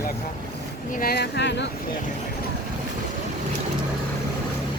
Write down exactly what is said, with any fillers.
ราคามีหลายราคาเนาะ